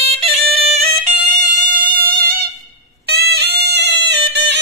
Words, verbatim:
(no speech)